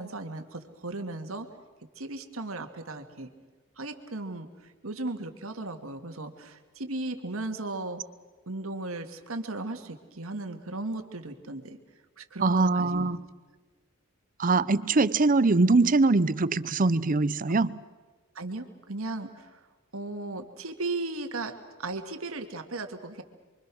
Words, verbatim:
아니면 걸으면서 티비 시청을 앞에다가 이렇게 하게끔 요즘은 그렇게 하더라고요. 그래서 티비 보면서 운동을 습관처럼 할 수 있게 하는 그런 것들도 있던데 혹시 그런 거는 관심 아. 있으신가요? 아 애초에 채널이 운동 채널인데 그렇게 구성이 되어 있어요? 아니요. 그냥 어 티비가 아예 티비를 이렇게 앞에다 두고 그냥